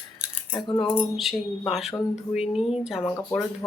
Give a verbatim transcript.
এখনও সেই বাসন ধুইনি, জামা কাপড়ও ধোয়া